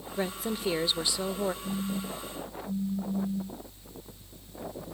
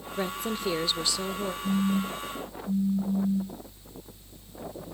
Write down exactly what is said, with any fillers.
Threats and fears were so horrible.